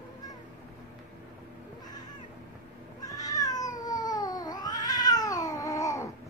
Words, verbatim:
(no speech)